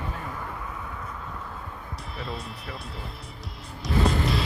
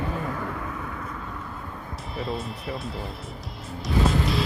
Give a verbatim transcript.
새로운 체험도 하고